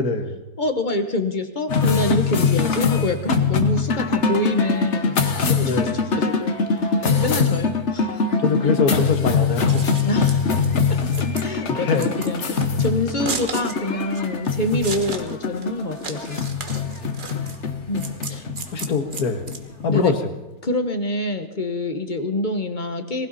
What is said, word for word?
네. 어 너가 이렇게 움직였어? 그럼 난 이렇게 움직여야지 하고 약간 너무 수가 다 보이는 네. 맨날 져요. 저는 그래서 점수 좀 많이 나와요. 네. 그냥 점수보다 그냥 재미로 저는 하는 것 같아요. 혹시 또 네. 아 물어봐주세요. 그러면은 그 이제 운동이나 게임